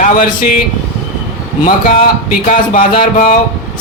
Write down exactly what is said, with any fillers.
यावर्षी मका पिकास बाजारभाव